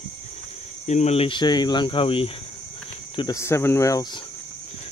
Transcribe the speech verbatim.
in Malaysia, in Langkawi, to the seven wells.